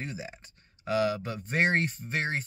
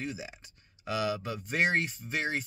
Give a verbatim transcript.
do that. Uh, but very, very